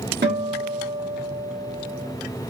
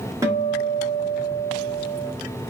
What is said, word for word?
(no speech)